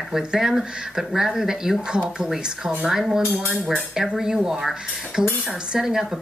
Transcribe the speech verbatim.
with them, but rather that you call police. Call nine one one wherever you are. Police are setting up a